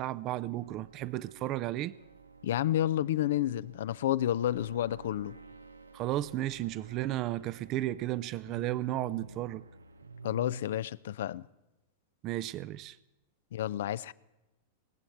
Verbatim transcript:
تعب بعد بكرة، تحب تتفرج عليه؟ يا عم يلا بينا ننزل، انا فاضي والله الاسبوع ده كله. خلاص ماشي، نشوف لنا كافيتيريا كده مشغلاه ونقعد نتفرج. خلاص يا باشا اتفقنا. ماشي يا باشا. يلا عايز حاجة؟